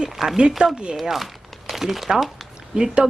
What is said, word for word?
아 밀떡이에요. 밀떡. 밀떡